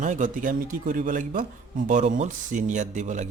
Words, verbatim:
হয় গতিকে আমি কি কৰিব লাগিব বৰ্গমূল চিন ইয়াত দিব লাগিব